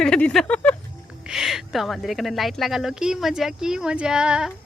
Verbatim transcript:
টাকা দিতাম। তো আমাদের এখানে লাইট লাগালো, কি মজা কি মজা।